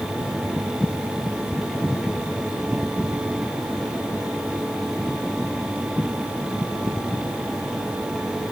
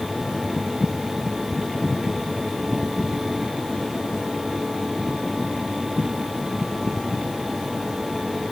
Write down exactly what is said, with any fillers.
(no speech)